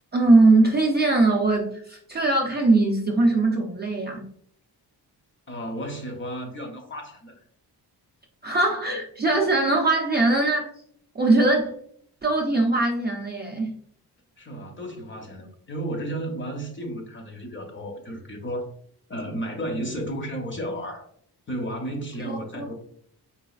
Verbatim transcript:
嗯，推荐的我这个要看你喜欢什么种类呀、啊、我喜欢比较能花钱的。哈，比较喜欢能花钱的那，我觉得都挺花钱的耶。是吧？都挺花钱的吧？因为我之前玩 Steam 上的游戏比较多，就是比如说，呃，买断一次终身无限玩儿，所以我还没体验过太多。